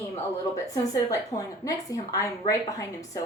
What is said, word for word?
a little bit. So instead of like pulling up next to him, I'm right behind him so